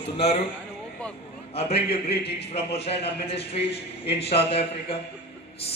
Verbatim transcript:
I bring you greetings from Hosanna Ministries in South Africa.